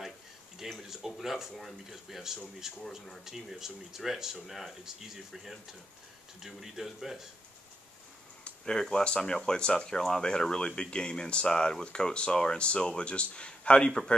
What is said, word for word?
Like, the game would just open up for him because we have so many scorers on our team, we have so many threats, so now it's easier for him to, to do what he does best. Eric, last time y'all played South Carolina, they had a really big game inside with Kotsar and Silva. Just how do you prepare